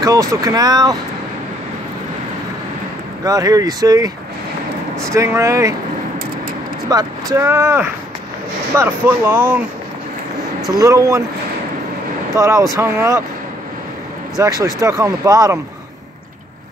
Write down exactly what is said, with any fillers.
Coastal Canal. Got here, you see, stingray. It's about uh, about a foot long. It's a little one. Thought I was hung up. It's actually stuck on the bottom.